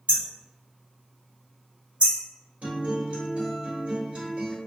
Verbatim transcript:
(no speech)